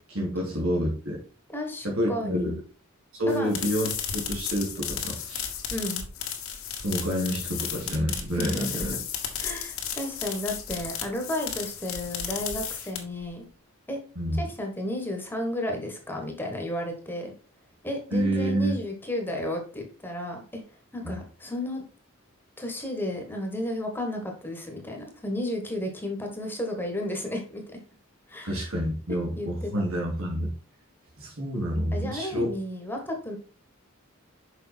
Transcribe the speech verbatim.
金髪ボブってやっぱり確かに。そういう美容師としてるとかさ、うん、お金の人とかじゃないぐらいだけど千秋さんだってアルバイトしてる大学生にえ、千秋さんってにじゅうさんぐらいですかみたいな言われて、え、全然にじゅうきゅうだよって言ったら、え、なんかその年でなんか全然分かんなかったですみたいな、そのにじゅうきゅうで金髪の人とかいるんですねみたいな。確かに。いや、言ってた。分かんない分かんない。そうなの。あ、じゃあある意味若く